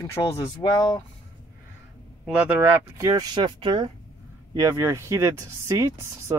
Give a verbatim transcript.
controls as well. Leather wrap gear shifter. You have your heated seats, so